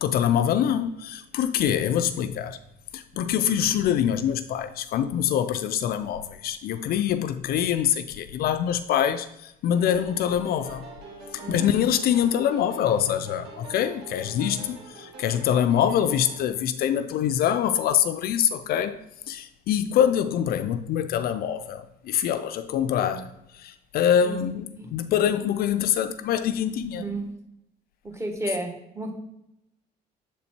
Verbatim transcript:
Com o telemóvel não. Porquê? Eu vou-te explicar. Porque eu fiz juradinho aos meus pais, quando começou a aparecer os telemóveis. E eu queria, porque queria, não sei o quê. E lá os meus pais me deram um telemóvel. Mas nem eles tinham um telemóvel, ou seja, ok, queres disto? Queres um telemóvel? Viste, viste aí na televisão a falar sobre isso, ok? E quando eu comprei o meu primeiro telemóvel e fui à loja comprar, hum, deparei-me com uma coisa interessante que mais ninguém tinha. Hum. O que é que é? Uma...